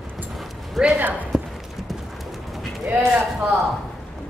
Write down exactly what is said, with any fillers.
Rhythm. Beautiful.